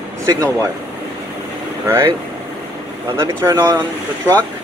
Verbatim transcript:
signal wire. Alright, well, let me turn on the truck.